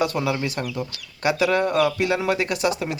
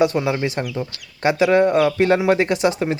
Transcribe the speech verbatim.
आत्ताच होणार मी सांगतो. का तर पिलांमध्ये कसं असतं मित्र